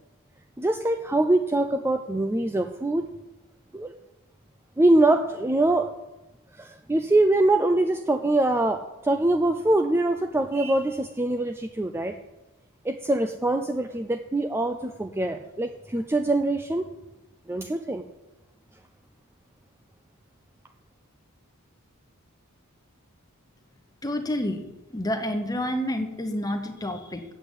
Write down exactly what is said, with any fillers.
Just like how we talk about movies or food, we not, you know, you see, we're not only just talking uh, talking about food, we're also talking about the sustainability too, right? It's a responsibility that we ought to forget, like future generation, don't you think? Totally. The environment is not a topic.